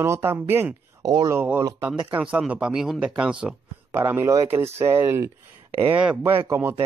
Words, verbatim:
no tan bien o lo, o lo están descansando. Para mí es un descanso. Para mí lo de Chris Sale es, pues, como te